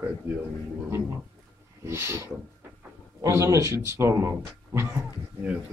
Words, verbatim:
крокодилы, mm-hmm. там. Он замечен, it's normal. Нет.